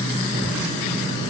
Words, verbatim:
(no speech)